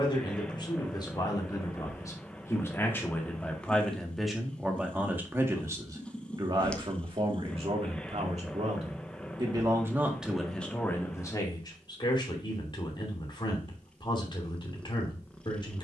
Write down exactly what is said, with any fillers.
Whether in the pursuit of this violent enterprise he was actuated by private ambition or by honest prejudices derived from the former exorbitant powers of royalty, it belongs not to an historian of this age, scarcely even to an intimate friend, positively to determine.